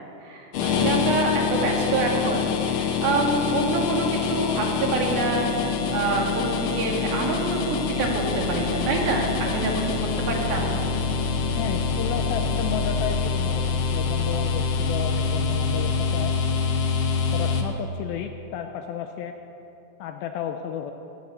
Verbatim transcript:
আমরা এত ব্যস্ত এখন, অন্য কোনো কিছু ভাবতে পারি না, নিয়ে আনন্দ ফুর্তিটা করতে পারি না, তাই না? আগে যেমন করতে পারতাম। হ্যাঁ, স্কুল লাইফে আসলে মজাটাই পড়াশোনা তো ছিলই, তার পাশাপাশি আড্ডাটাও ভালো হতো।